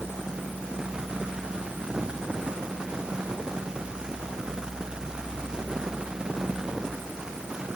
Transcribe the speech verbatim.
(no speech)